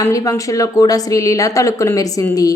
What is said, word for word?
Family ఫంక్షన్లో కూడా శ్రీలీల తళుక్కున మెరిసింది.